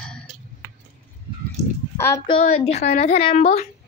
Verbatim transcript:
आपको दिखाना था रैम्बो।